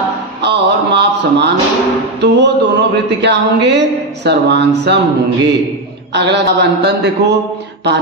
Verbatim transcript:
और माप समान तो वो दोनों वृत्त क्या होंगे, सर्वांग सम होंगे। अगला बंटन देखो,